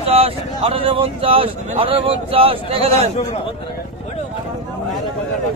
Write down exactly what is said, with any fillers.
আঠারো পঞ্চাশ আঠারো পঞ্চাশ দেখে দেন।